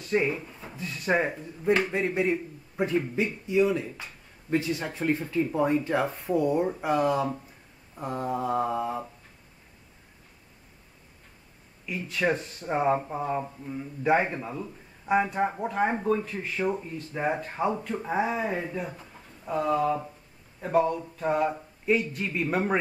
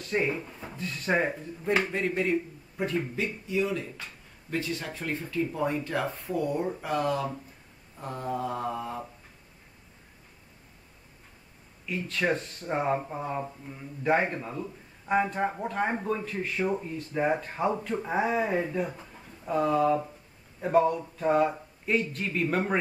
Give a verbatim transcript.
say this is a very, very, very pretty big unit, which is actually fifteen point four um, uh, inches uh, uh, diagonal. And uh, what I am going to show is that how to add uh, about uh, eight G B memory